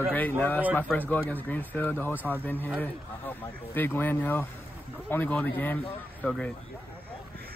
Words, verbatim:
Great, no, that's my first goal against Greenfield the whole time I've been here. Big win, you know. Only goal of the game. Feel great.